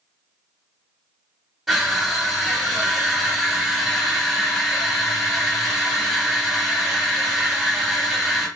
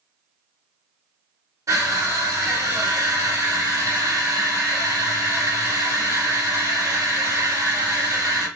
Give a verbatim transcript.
(no speech)